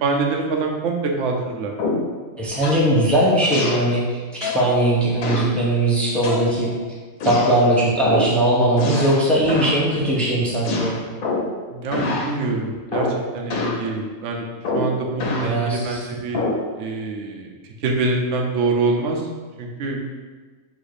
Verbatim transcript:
kütüphaneleri falan komple kaldırırlar. E sence bu güzel bir şey mi? Hani kütüphaneye gitmemiz, gitmememiz, işte oradaki kitaplarla çok aşina olmamamız, yoksa iyi bir şey mi, kötü bir şey mi sence bu? Yani bilmiyorum. Gerçekten emin değilim. Yani şu anda bununla ilgili Biraz bence bir, eee, fikir belirtmem doğru olmaz. Çünkü